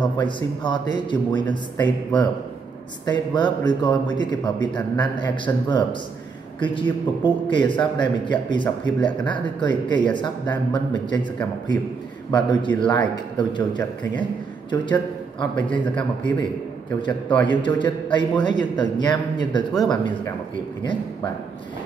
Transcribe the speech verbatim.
Perfect simple thế chỉ mùi nâng state verb state verb rồi coi mùi thiết kịp hợp biệt thành non-action verbs cứ chia bộ bộ kê sắp đây mình chạy vì sắp hiệp lẹ cái nát rồi kê kê sắp đây mình mình chênh sẽ cả một hiệp và đôi chỉ like đôi trôi chật khá nhé trôi chất ọt mình chênh sẽ cả một hiệp đi trôi chất tòa dương trôi chất ấy mùi hết dương từ nham nhưng từ thưa bạn mình sẽ cả một hiệp khá nhé và